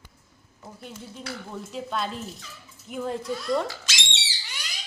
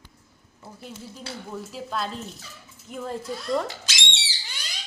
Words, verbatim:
ওকে যদি আমি বলতে পারি কি হয়েছে তোর,